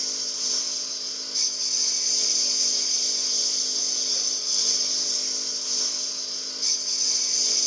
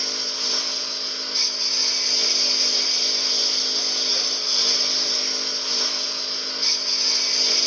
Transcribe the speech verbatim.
(no speech)